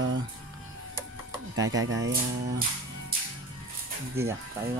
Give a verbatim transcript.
cái cái cái cái gì vậy? Cái